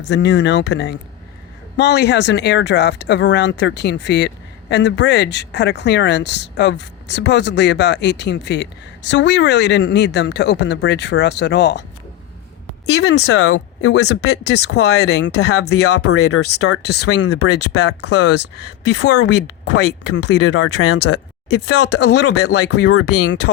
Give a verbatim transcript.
the noon opening. Molly has an air draft of around thirteen feet, and the bridge had a clearance of supposedly about eighteen feet, so we really didn't need them to open the bridge for us at all. Even so, it was a bit disquieting to have the operator start to swing the bridge back closed before we'd quite completed our transit. It felt a little bit like we were being told